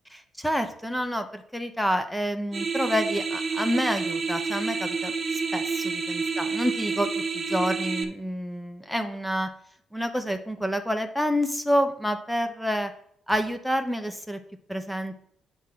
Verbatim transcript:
Certo, no, no, per carità, ehm, però vedi a a me aiuta, cioè a me capita spesso di pensa non ti dico tutti i giorni, mhmm, è una una cosa che comunque alla quale penso, ma per aiutarmi ad essere più presen